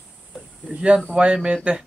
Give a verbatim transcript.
hian wai me te